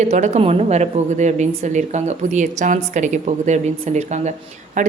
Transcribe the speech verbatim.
தொடக்கம் ஒன்று வரப்போகுது அப்படின்னு சொல்லியிருக்காங்க. புதிய சான்ஸ் கிடைக்க போகுது அப்படின்னு சொல்லியிருக்காங்க. அடுத்து